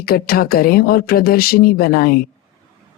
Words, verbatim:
इकट्ठा करें और प्रदर्शनी बनाएं।